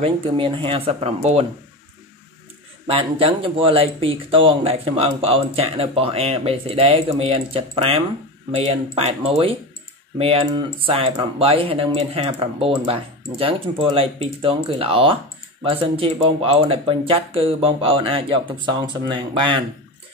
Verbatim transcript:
វិញគឺមានห้าสิบเก้าbạn trắng trong vua lấy pi toang đại trong ông bảo chạmនៅប៉ុស A B C D គឺមានเจ็ดสิบห้าមានแปดสิบเอ็ดមានสี่สิบแปดហើយនឹងមានห้าสิบเก้าបាទអញ្ចឹងចំពោះលេខពីរខ្ទង់គឺល្អបើសិនជាបងប្អូនដែលពេញចិត្តគឺបងប្អូនអាចយកទៅផ្សងសំណាងបាន